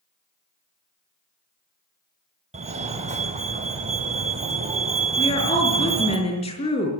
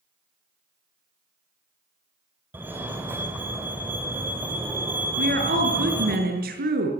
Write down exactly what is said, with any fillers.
We are all good men and true.